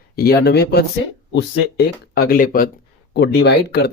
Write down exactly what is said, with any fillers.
ये अन्य पद से उससे एक अगले पद को डिवाइड करते